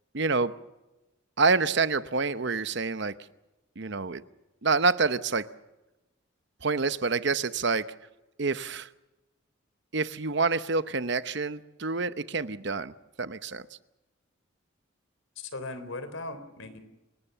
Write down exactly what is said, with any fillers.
You know, I understand your point where you're saying, like, you know, it not not that it's, like, pointless, but I guess it's like, if if you wanna feel connection through it, it can be done, if that makes sense. So then what about making